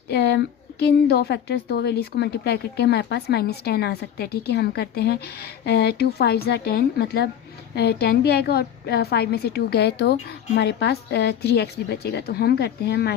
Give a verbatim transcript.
किन दो फैक्टर्स दो वैल्यूज़ को मल्टीप्लाई करके हमारे पास माइनस टेन आ सकते हैं। ठीक है, हम करते हैं टू फाइव ज़ा टेन, मतलब टेन भी आएगा और फाइव में से टू गए तो हमारे पास थ्री एक्स भी बचेगा। तो हम करते हैं